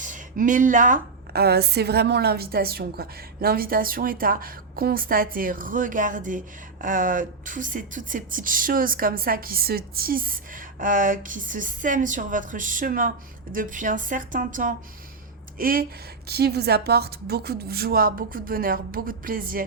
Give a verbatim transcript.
Mais là, euh, c'est vraiment l'invitation, quoi. L'invitation est à constater, regarder euh, tous ces, toutes ces petites choses comme ça qui se tissent, euh, qui se sèment sur votre chemin depuis un certain temps et qui vous apportent beaucoup de joie, beaucoup de bonheur, beaucoup de plaisir.